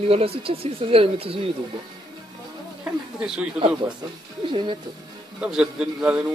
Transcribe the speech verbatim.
Dico, è successo stasera li metto su YouTube. Eh, metti su YouTube? Apposta, io ci li metto. Dopo c'è la denuncia.